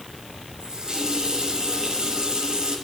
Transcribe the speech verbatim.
(no speech)